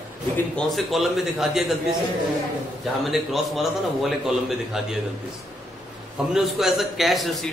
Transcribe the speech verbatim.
लेकिन कौन से कॉलम में दिखा दिया गलती से, जहां मैंने क्रॉस मारा था ना वो वाले कॉलम में दिखा दिया गलती से। हमने उसको एज अ कैश रिसीट